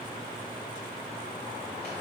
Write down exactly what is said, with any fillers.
(no speech)